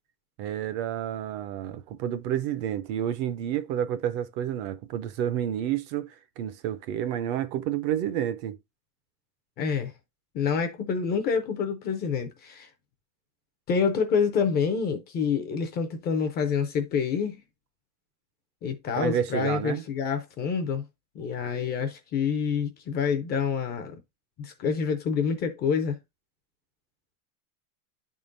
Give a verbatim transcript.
era culpa do presidente. E hoje em dia, quando acontece essas coisas, não, é culpa dos seus ministros, que não sei o quê, mas não é culpa do presidente. É, não é culpa, nunca é culpa do presidente. Tem outra coisa também que eles estão tentando fazer um C P I e Pra tal, para investigar, né? investigar a fundo. E aí acho que, que vai dar uma. A gente vai descobrir muita coisa.